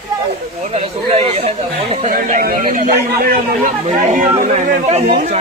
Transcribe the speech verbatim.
我嚟數你嘅就我嚟我嚟。